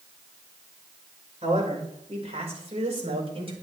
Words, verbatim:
However, we passed through the smoke into